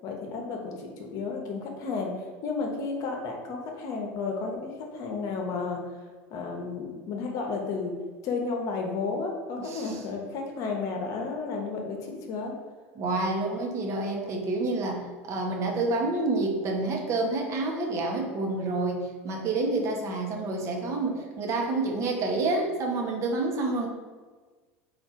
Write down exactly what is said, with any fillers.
Vậy thì áp lực của chị chủ yếu là kiếm khách hàng, nhưng mà khi có đã có khách hàng rồi, có những cái khách hàng nào mà, à, mình hay gọi là từ chơi nhau vài vố á, có khách hàng khách hàng nào đã làm như vậy với chị chưa? Hoài luôn á chị đâu em, thì kiểu như là ờ, mình đã tư vấn rất nhiệt tình, hết cơm hết áo hết gạo hết quần rồi, mà khi đến người ta xài xong rồi sẽ có người ta không chịu nghe kỹ á, xong rồi mình tư vấn xong rồi